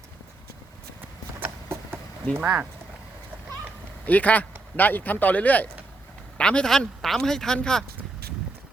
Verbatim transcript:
ดีมากอีกค่ะได้อีกทำต่อเรื่อยๆตามให้ทันตามให้ทันค่ะ